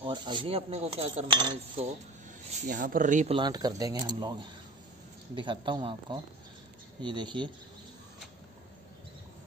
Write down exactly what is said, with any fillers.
और अभी अपने को क्या करना है, इसको यहाँ पर रीप्लांट कर देंगे हम लोग। दिखाता हूँ मैं आपको, ये देखिए